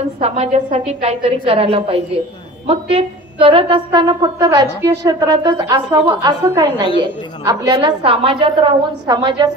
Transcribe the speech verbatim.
समाजासाठी काहीतरी करायला पाहिजे। मग ते करत असताना फक्त राजकीय क्षेत्रातच असावं असं काही नाहीये, आपल्याला समाजात राहून समाजासाठी